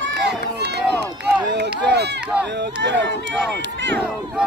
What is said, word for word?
Meu Deus, meu Deus, meu Deus.